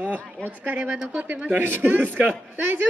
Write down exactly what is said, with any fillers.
お疲れは残ってますか？大丈夫ですか？大丈